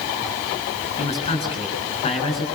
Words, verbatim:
It was punctuated by a resident